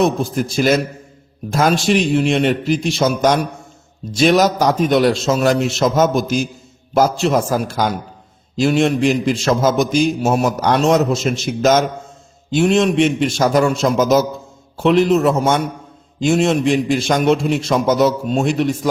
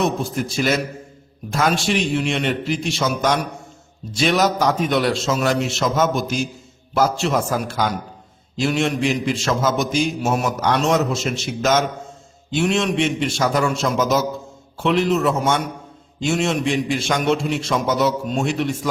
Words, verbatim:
উপস্থিত ছিলেন ধানসিঁড়ি ইউনিয়নের কৃতি সন্তান জেলা তাঁতি দলের সংগ্রামী সভাপতি বাচ্চু হাসান খান, ইউনিয়ন বিএনপির সভাপতি মোহাম্মদ আনোয়ার হোসেন শিকদার, ইউনিয়ন বিএনপির সাধারণ সম্পাদক খলিলুর রহমান, ইউনিয়ন বিএনপির সাংগঠনিক সম্পাদক মহিদুল ইসলাম।